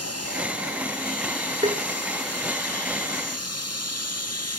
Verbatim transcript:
(no speech)